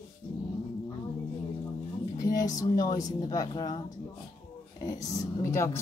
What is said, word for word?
You can hear some noise in the background. It's my dog's